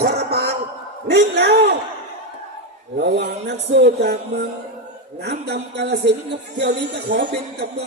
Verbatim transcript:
ทรมานนิ่งแล้วระหว่างนักสู้จากเมืองน้ำดำกาฬสินธุ์ครับเที่ยวนี้จะขอบินกับเมือง